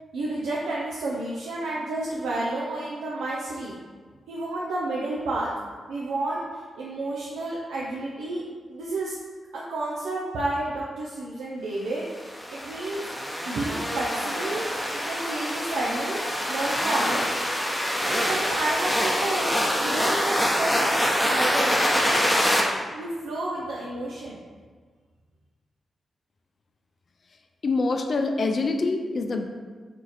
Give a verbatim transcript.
You reject any solution and just wallow in the misery. We want the middle path. We want emotional agility. This is a concept by doctor Susan David. It means being flexible in daily silence, not harm. So I want to you flow with the emotion. Emotional agility is the